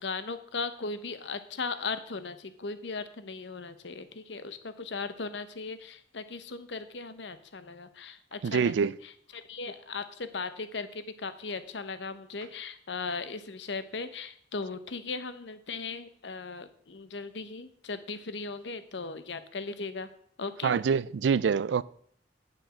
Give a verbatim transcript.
गानों का कोई भी अच्छा अर्थ होना चाहिए, कोई भी अर्थ नहीं होना चाहिए, ठीक है, उसका कुछ अर्थ होना चाहिए ताकि सुन करके हमें अच्छा लगा अच्छा जी जी। लगे। चलिए, आपसे बातें करके भी काफी अच्छा लगा मुझे अ, इस विषय पे। तो ठीक है, हम मिलते हैं अ, जल्दी ही, जब भी फ्री होंगे तो याद कर लीजिएगा। ओके। हाँ जी। जी जरूर। ओके।